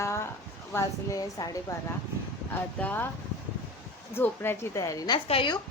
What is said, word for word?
वाजले साडेबारा. आता झोपण्याची तयारी ना कायू.